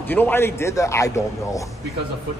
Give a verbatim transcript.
Do you know why they did that? I don't know. Because of foot